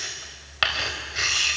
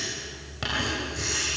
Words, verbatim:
(no speech)